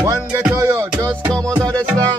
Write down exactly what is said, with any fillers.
One ghetto yo, just come out of the slam.